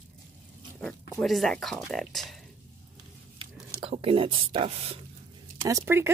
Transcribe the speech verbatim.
or what is that called? That coconut stuff. That's pretty good.